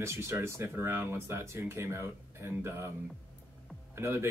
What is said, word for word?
industry started sniffing around once that tune came out. And um, another big